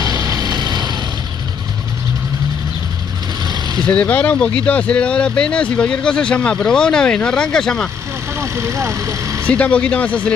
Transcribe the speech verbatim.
Si se te para un poquito de acelerador apenas y cualquier cosa llama. Probá una vez, no arranca, llama. Sí, está como acelerado, mirá. Sí, está un poquito más acelerado.